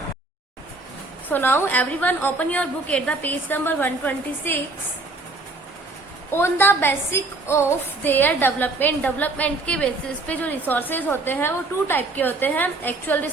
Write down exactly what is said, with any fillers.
So now everyone open your book at the page number one twenty-six. On the basic of their development, development के basis पे जो resources होते हैं वो two type के होते हैं. Actual